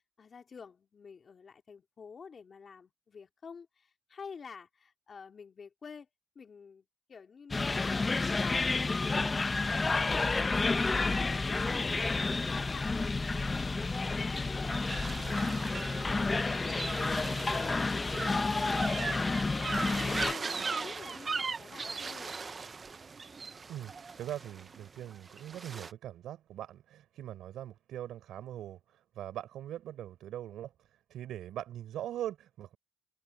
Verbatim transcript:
À, ra trường mình ở lại thành phố để mà làm việc không? Hay là, ờ, mình về quê, mình, kiểu như, nuôi con ở quê và mình làm việc ở thành phố? Ừm, thực ra thì đầu tiên mình cũng rất là hiểu cái cảm giác của bạn khi mà nói ra mục tiêu đang khá mơ hồ và bạn không biết bắt đầu từ đâu, đúng không? Thì để bạn nhìn rõ hơn và